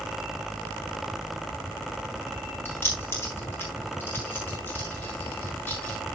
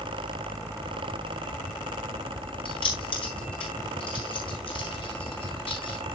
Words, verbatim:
(no speech)